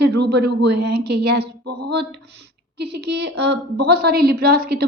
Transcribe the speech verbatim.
रूबरू हुए हैं कि यस बहुत किसी की अ, बहुत सारे लिब्रास की तो